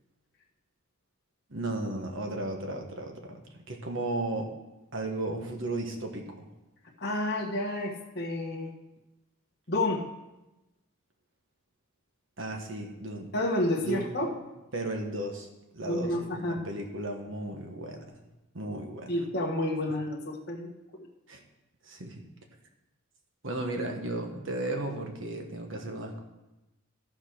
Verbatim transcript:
No, no, no, no, otra, otra, otra, otra, otra. Que es como algo, un futuro distópico. Ah, ya, este. Dune. Ah, sí, Dune. ¿Estás en el Dune, desierto? pero el dos, la Los dos, dos, una ajá. película muy buena, muy Sí, buena. está muy buena las dos películas. Sí. Bueno, mira, yo te dejo porque tengo que hacer unas